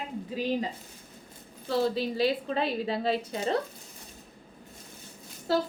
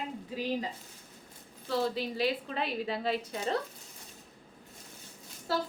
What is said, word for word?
Green. So దీని Lay's కూడా ఈ విధంగా ఇచ్చారు. సో